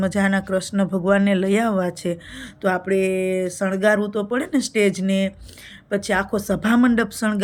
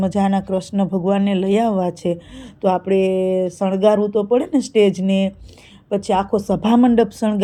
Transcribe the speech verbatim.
મજાના કૃષ્ણ ભગવાનને લઈ આવવા છે તો આપણે શણગારવું તો પડે ને સ્ટેજને. પછી આખો સભા મંડપ શણગાર